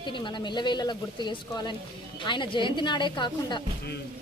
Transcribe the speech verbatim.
వ్యక్తిని మనం ఎల్లవేళలా గుర్తు చేసుకోవాలని ఆయన జయంతి నాడే కాకుండా